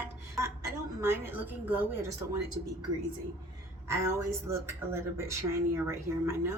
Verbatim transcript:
I don't mind it looking glowy, I just don't want it to be greasy. I always look a little bit shinier right here in my nose.